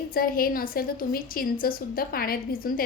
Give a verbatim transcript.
जर हे नसेल तर तुम्ही चिंचसुद्धा पाण्यात भिजून